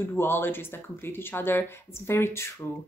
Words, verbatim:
duologies that complete each other. It's very true.